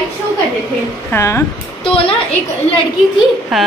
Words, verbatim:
Show कर रहे थे। हाँ। तो ना एक लड़की थी। हाँ।